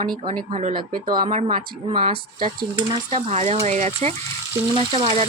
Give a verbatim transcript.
অনেক অনেক ভালো লাগবে। তো আমার মাছ মাছটা চিংড়ি মাছটা ভাজা হয়ে গেছে। চিংড়ি মাছটা ভাজা